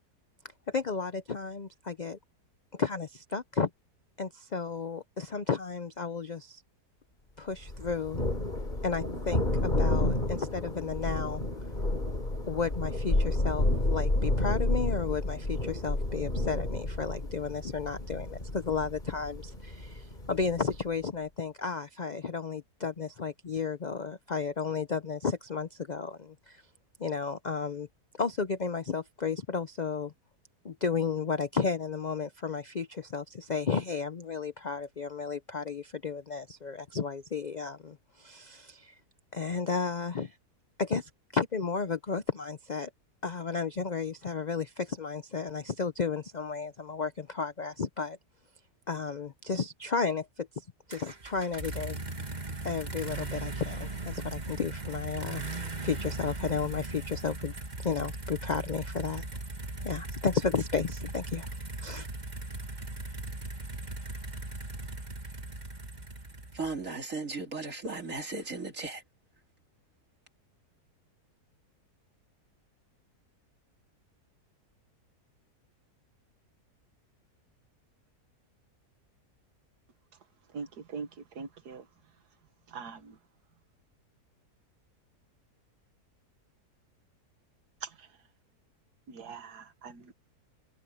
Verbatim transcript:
I think a lot of times I get kind of stuck. And so sometimes I will just push through and I think about, instead of in the now, would my future self like be proud of me, or would my future self be upset at me for like doing this or not doing this? Because a lot of the times I'll be in a situation I think, ah, if I had only done this like a year ago, or if I had only done this six months ago, and you know, um, also giving myself grace, but also doing what I can in the moment for my future self to say, hey, I'm really proud of you. I'm really proud of you for doing this or X, Y, Z. Um, and uh, I guess keeping more of a growth mindset. Uh, when I was younger, I used to have a really fixed mindset, and I still do in some ways. I'm a work in progress, but um, just trying, if it's just trying every day, every little bit I can. That's what I can do for my uh, future self. I know my future self would, you know, be proud of me for that. Yeah, thanks for the space. Thank you. Fond, I sent you a butterfly message in the chat. Thank you, thank you, thank you. Um, yeah, I'm